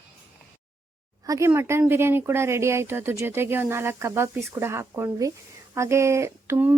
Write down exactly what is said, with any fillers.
ಹಾಗೆ ಮಟನ್ ಬಿರಿಯಾನಿ ಕೂಡ ರೆಡಿ ಆಯಿತು. ಅದ್ರ ಜೊತೆಗೆ ಒಂದು ನಾಲ್ಕು ಕಬಾಬ್ ಪೀಸ್ ಕೂಡ ಹಾಕ್ಕೊಂಡ್ವಿ. ಹಾಗೆ ತುಂಬ